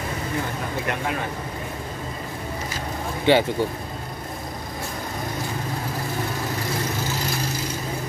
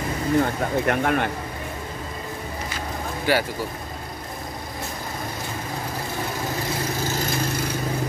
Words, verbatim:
Ini mas, tak pegangkan mas. Udah cukup.